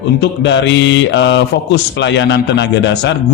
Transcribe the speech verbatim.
Untuk dari uh, fokus pelayanan tenaga dasar,